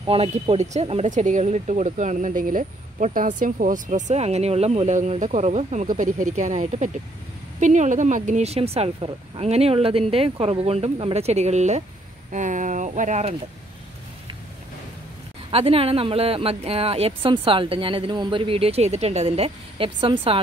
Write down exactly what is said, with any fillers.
ഉണക്കി പൊടിച്ച് നമ്മുടെ ചെടികളിൽ ഇട്ട് കൊടുക്കുകയാണെന്നുണ്ടെങ്കിൽ പൊട്ടാസ്യം, ഫോസ്ഫറസ് അങ്ങനെയുള്ള മൂലകങ്ങളുടെ കുറവ് നമുക്ക് പരിഹരിക്കാനായിട്ട് പറ്റും. പിന്നെയുള്ളത് മഗ്നീഷ്യം, സൾഫർ അങ്ങനെയുള്ളതിൻ്റെ കുറവ് കൊണ്ടും നമ്മുടെ ചെടികളിൽ വരാറുണ്ട്. അതിനാണ് നമ്മൾ മഗ് എപ്സം സാൾട്ട്, ഞാൻ ഇതിനു മുമ്പ് ഒരു വീഡിയോ ചെയ്തിട്ടുണ്ട് അതിൻ്റെ എപ്സം സാൾട്ട്